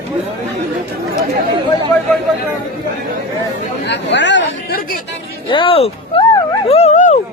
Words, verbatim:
Yo! Woo! Woo!